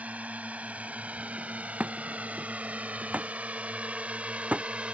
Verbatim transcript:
(no speech)